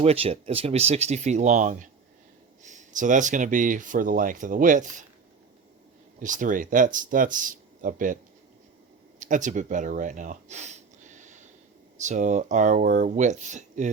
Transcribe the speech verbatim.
switch it. It's going to be sixty feet long. So that's going to be for the length. And the width is three. That's that's a bit that's a bit better right now. So our width is